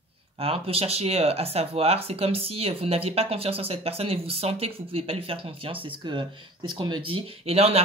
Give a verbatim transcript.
Alors, on peut chercher euh, à savoir. C'est comme si vous n'aviez pas confiance en cette personne et vous sentez que vous ne pouvez pas lui faire confiance. C'est ce que, c'est ce qu'on me dit. Et là, on a